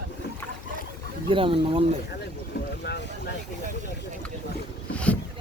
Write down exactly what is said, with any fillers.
গ্রামের নাম নাই।